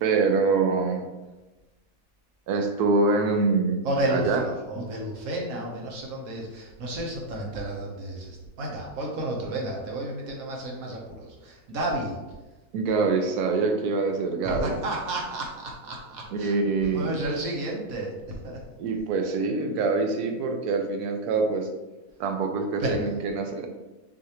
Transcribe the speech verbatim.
pero estuve O en Belufo, allá. o Belufena, o no sé dónde es, no sé exactamente ahora dónde es esto. Venga, voy con otro, venga, te voy metiendo más, en más apuros. Gaby. Gaby, sabía que iba a decir Gaby. Bueno, es Y, el siguiente. y pues sí, Gaby sí, porque al fin y al cabo, pues tampoco es que, Pero, se, que nace.